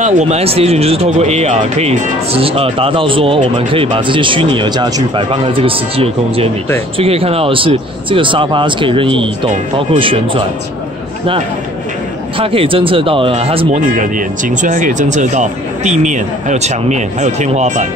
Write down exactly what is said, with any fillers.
那我们 iStation 就是透过 A R 可以直呃达到说，我们可以把这些虚拟的家具摆放在这个实际的空间里。对，所以可以看到的是，这个沙发是可以任意移动，包括旋转。那它可以侦测到呢，它是模拟人的眼睛，所以它可以侦测到地面、还有墙面、还有天花板。